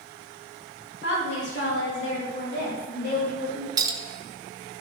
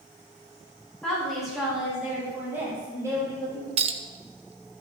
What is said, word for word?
Probably Estrella is there before this, and they will be looking